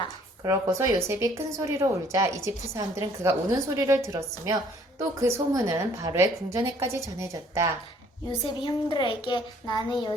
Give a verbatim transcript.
그러고서 요셉이 큰 소리로 울자 이집트 사람들은 그가 우는 소리를 들었으며 또 그 소문은 바로의 궁전에까지 전해졌다. 요셉이 형들에게 나는